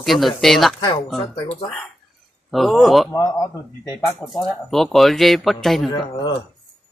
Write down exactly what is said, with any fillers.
見到地啦，我我我個 J 不濟nữa.